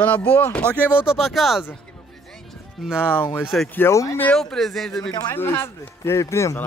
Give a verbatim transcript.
Tá na boa? Ó quem voltou pra casa. Esse aqui é meu presente? Não, esse aqui é o meu presente, amigo. Não quer mais nada. E aí, primo?